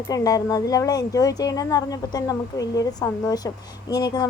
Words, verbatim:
ഒക്കെ ഉണ്ടായിരുന്നു. അതിൽ അവൾ എൻജോയ് ചെയ്യണമെന്ന് അറിഞ്ഞപ്പോൾ തന്നെ നമുക്ക് വലിയൊരു സന്തോഷം. ഇങ്ങനെയൊക്കെ